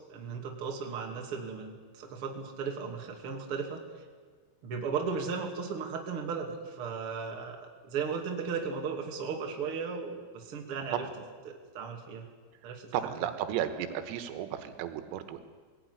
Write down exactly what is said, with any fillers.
إن أنت تتواصل مع الناس اللي من ثقافات مختلفة أو من خلفية مختلفة، بيبقى برضه مش زي ما بتتواصل مع حد من بلدك، فزي ما قُلت أنت كده كان الموضوع بيبقى فيه صعوبة شوية و بس أنت يعني طبعًا. عرفت تت تتعامل فيها، عرفت طبعًا، تتحكم لأ فيها. طبيعي بيبقى في صعوبة في الأول برضه